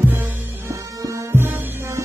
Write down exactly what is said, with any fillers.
(no speech)